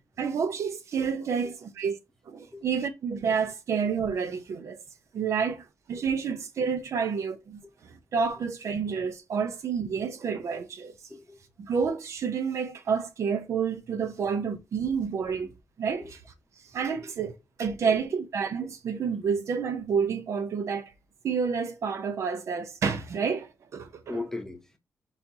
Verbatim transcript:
I hope she still takes risks, even if they are scary or ridiculous. Like, she should still try new things, talk to strangers, or say yes to adventures. Growth shouldn't make us careful to the point of being boring, right? And it's a, a delicate balance between wisdom and holding on to that fearless part of ourselves, right? Totally.